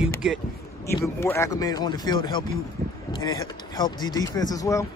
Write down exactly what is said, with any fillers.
you get even more acclimated on the field to help you and it help the defense as well.